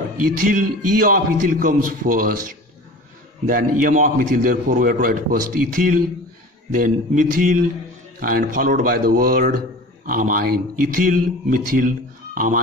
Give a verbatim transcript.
ethyl, E of ethyl comes first, then M of methyl, therefore we have to write first ethyl, then methyl, and followed by the word amine, ethyl, methyl, amine.